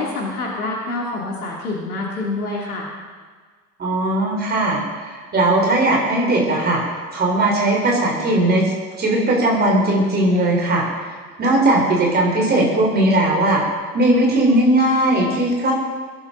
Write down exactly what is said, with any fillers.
สัมผัสรากเหง้าของภาษาถิ่นมากขึ้นด้วยค่ะ อ๋อค่ะแล้วถ้าอยากให้เด็กอะค่ะเขามาใช้ภาษาถิ่นในชีวิตประจำวันจริงๆเลยค่ะนอกจากกิจกรรมพิเศษพวกนี้แล้วอะมีวิธีง่ายๆที่ครอบ